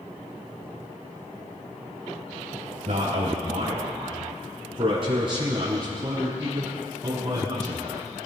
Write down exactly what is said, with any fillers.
Not out of mind. For a Terracina, I was planning even on my hunting.